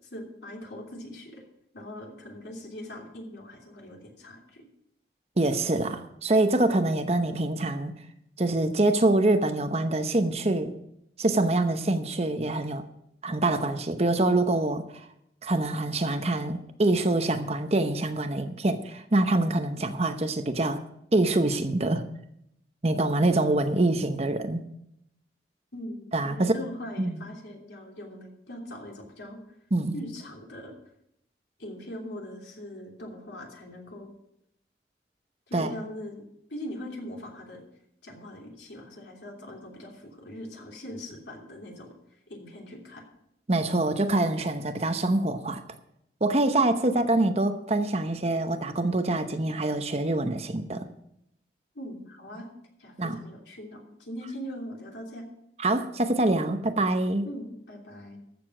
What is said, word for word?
是埋头自己学，然后可能跟实际上应用还是会有点差距。也是啦，所以这个可能也跟你平常就是接触日本有关的兴趣是什么样的兴趣也很有很大的关系。比如说，如果我可能很喜欢看艺术相关、电影相关的影片，那他们可能讲话就是比较艺术型的，你懂吗？那种文艺型的人。嗯，对啊。可是我后来也发现要用要找那种比较日常的影片或者是动画才能够。对，毕竟你会去模仿他的讲话的语气嘛，所以还是要找那种比较符合日常现实版的那种影片去看。没错，我就可能选择比较生活化的。我可以下一次再跟你多分享一些我打工度假的经验，还有学日文的心得。嗯，好啊，非常有趣。那我们今天先就聊到这样。好，下次再聊，拜拜。嗯。